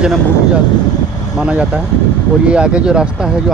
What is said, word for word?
जन्मभूमि माना जाता है। और ये आगे जो रास्ता है जो